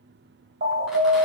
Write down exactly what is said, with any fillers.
(no speech)